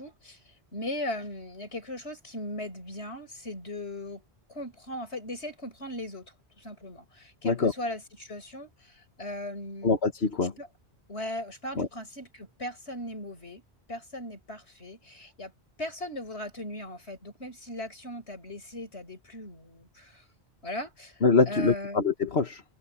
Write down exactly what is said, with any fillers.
Mais hem, il y a quelque chose qui m'aide bien, c'est de comprendre, en fait, d'essayer de comprendre les autres, tout simplement. Quelle que D'accord. soit la situation, hem, L'empathie, je quoi. pe ouais, je pars du Ouais. principe que personne n'est mauvais, personne n'est parfait. Il y a personne ne voudra te nuire, en fait. Donc même si l'action t'a blessé, t'a déplu ou voilà, Mais là tu là tu heu parles de tes proches?